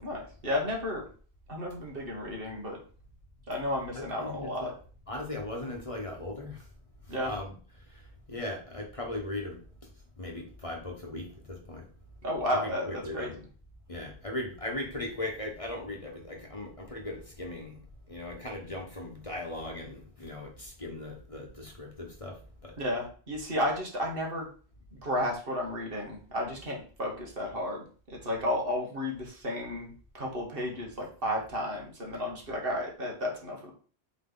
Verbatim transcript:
Nice. Yeah, I've never, I've never been big in reading, but I know I'm missing out on a lot. Honestly, I wasn't until I got older. Yeah. Um, yeah, I probably read maybe five books a week at this point. Oh wow, that, that's crazy. Yeah, I read. I read pretty quick. I, I don't read everything. Like, I'm I'm pretty good at skimming. You know, I kind of jump from dialogue and you know skim the, the descriptive stuff. But yeah, you see, I just I never grasp what I'm reading. I just can't focus that hard. It's like I'll I'll read the same couple of pages like five times, and then I'll just be like, all right, that, that's enough of